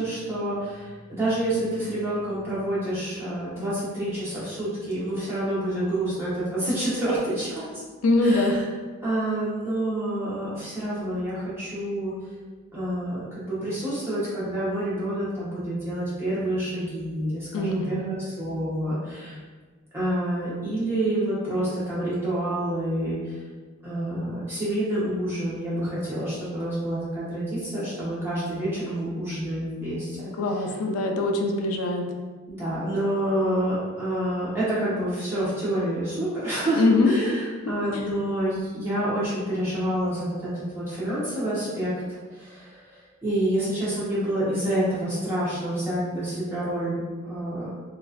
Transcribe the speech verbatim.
что даже если ты с ребенком проводишь, э, двадцать три часа в сутки, ему всё равно будет грустно, это двадцать четвёртый час. Ну да. А, но всё равно я хочу, а, как бы присутствовать, когда мой ребёнок там будет делать первые шаги или скажет Мгм. первое слово. А, или вот просто там ритуалы, а, семейный ужин. Я бы хотела, чтобы у нас была такая традиция, что мы каждый вечер мы ужинаем вместе. Классно, да, это очень сближает. Да, но, а, это как бы всё в теории супер. Мгм. А, но я очень переживала за вот этот вот финансовый аспект. И, если честно, мне было из-за этого страшно взять на себя роль, а